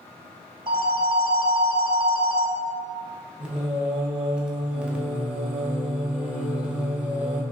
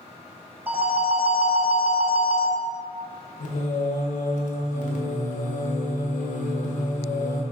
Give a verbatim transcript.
Uh...